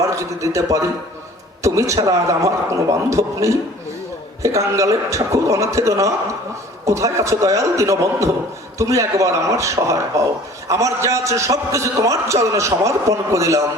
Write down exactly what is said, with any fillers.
আর যদি দিতে পারি, তুমি ছাড়া আর আমার কোনো বান্ধব নেই। হে কাঙ্গালের ঠাকুর, অনাথে তো না, কোথায় আছো দয়াল দীনবন্ধু? তুমি একবার আমার সহায় হও। আমার যা আছে সবকিছু তোমার চরণে সমর্পণ করিলাম।